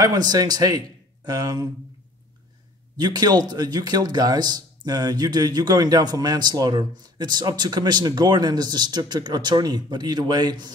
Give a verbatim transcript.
One thinks, hey, um, you killed uh, you killed guys. Uh, you do you going down for manslaughter. It's up to Commissioner Gordon and his district attorney. But either way,